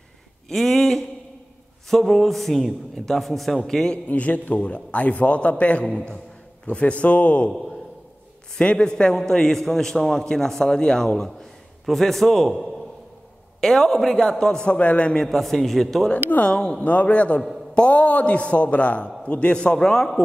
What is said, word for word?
E sobrou os cinco. Então a função é o quê? Injetora. Aí volta a pergunta. Professor, sempre eles perguntam isso quando estão aqui na sala de aula. Professor, é obrigatório sobrar elemento para ser injetora? Não, não é obrigatório. Pode sobrar. Poder sobrar uma coisa.